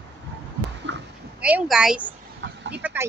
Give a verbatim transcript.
Ngayon guys, di pa tayo